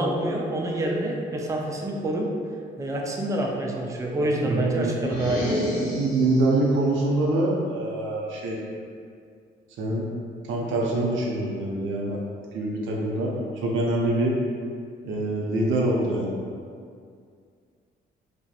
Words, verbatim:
almıyor. Onun yerine mesafesini koruyup e, açısını da atmaya çalışıyor. O yüzden bence açık ara daha iyi. Liderlik konusunda da e, şey senin tam tersini düşünüyorum yani Real gibi bir takımda çok önemli bir e, lider oldu yani.